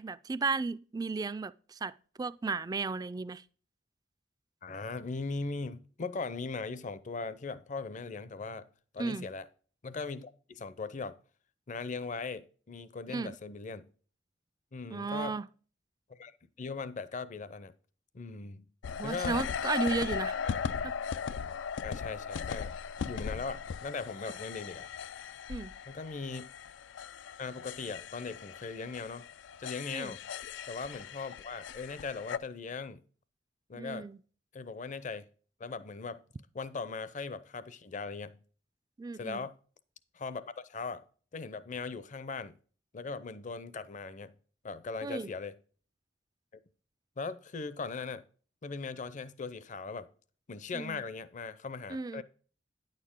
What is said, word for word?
แบบที่บ้านมีเลี้ยงแบบสัตว์พวกหมาแมวอะไรอย่างงี้ไหมอ่ามีมีมีเมื่อก่อนมีหมาอยู่สองตัวที่แบบพ่อกับแม่เลี้ยงแต่ว่าตอนอืมนี้เสียแล้วแล้วก็มีอีกสองตัวที่แบบน้าเลี้ยงไว้มีโกลเด้อืมนกับไซบีเรียนอืมอ๋อก็ประมาณอายุประมาณแปดเก้าปีแล้วตอนเนี้ยอืมแล้วก็ ว่าแสดงว่าก็อายุเยอะอยู่นะอ่าใช่ใช่ก็อยู่มานานแล้วอะตั้งแต่ผมแบบยังเด็กๆอ่ะอืมแล้วก็มีอ่าปกติอ่ะตอนเด็กผมเคยเลี้ยงแมวเนาะจะเลี้ยงแมวอืมแต่ว่าเหมือนพ่อบอกว่าเออแน่ใจเหรอว่าจะเลี้ยงแล้วก็อืมเออบอกว่าแน่ใจแล้วแบบเหมือนแบบวันต่อมาค่อยแบบพาไปฉีดยาอะไรเงี้ยอืมอืมเสร็จแล้วพอแบบมาตอนเช้าอ่ะก็เห็นแบบแมวอยู่ข้างบ้านแล้วก็แบบเหมือนโดนกัดมาอย่างเงี้ยแบบกำลังเฮ้ยจะเสียเลย แล้วคือก่อนหน้านั้นน่ะมันเป็นแมวจรใช่ไหมตัวสีขาวแล้วแบบเหมือนเชื่อืมองมากอะไรเงี้ยมาเข้ามาหาอืมก็เลย